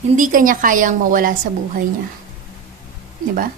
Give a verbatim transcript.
hindi kanya kayang mawala sa buhay niya. Diba?